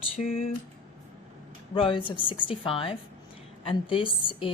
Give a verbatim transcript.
two rows of sixty-five, and this is